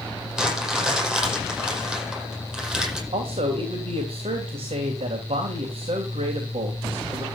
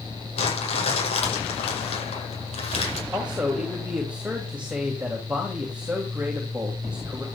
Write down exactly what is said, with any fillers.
Also, it would be absurd to say that a body of so great a bulk is